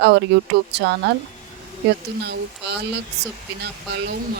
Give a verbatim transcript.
Our YouTube channel. ಇವತ್ತು ನಾವು ಪಾಲಕ್ ಸೊಪ್ಪಿನ ಪಲಾವ್